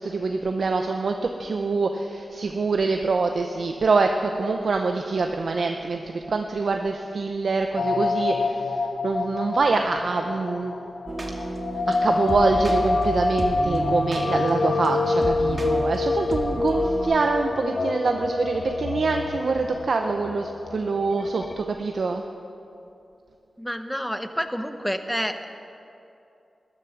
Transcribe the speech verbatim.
tipo di problema, sono molto più sicure le protesi, però ecco è comunque una modifica permanente, mentre per quanto riguarda il filler, cose così, non, non vai a, a, a capovolgere completamente come la, la tua faccia, capito? È soltanto un gonfiare un pochettino il labbro superiore, perché neanche vorrei toccarlo quello, quello sotto, capito? Ma no, e poi comunque è...